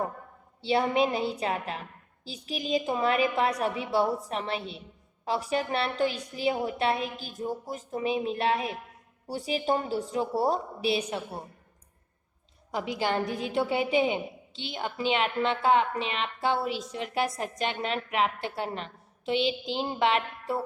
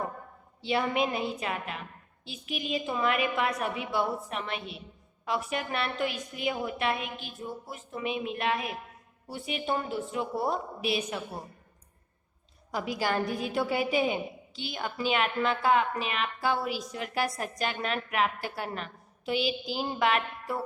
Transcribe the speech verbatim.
यह मैं नहीं चाहता। इसके लिए तुम्हारे पास अभी बहुत समय है। अक्षर ज्ञान तो इसलिए होता है कि जो कुछ तुम्हें मिला है उसे तुम दूसरों को दे सको। अभी गांधी जी तो कहते हैं कि अपनी आत्मा का, अपने आप का और ईश्वर का सच्चा ज्ञान प्राप्त करना। तो ये तीन बात तो